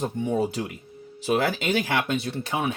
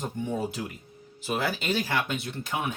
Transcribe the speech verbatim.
of moral duty. So if anything happens, you can count on